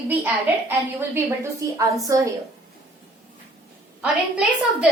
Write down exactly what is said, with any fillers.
be added and you will be able to see answer here. Or in place of this,